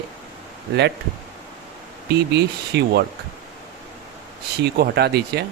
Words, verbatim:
late T B she work, she को हटा दीजिए